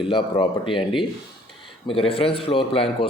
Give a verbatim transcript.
Villa property అండి. మీకు reference floor plan కోసం